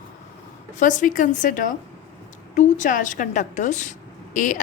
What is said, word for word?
First we consider two charged conductors A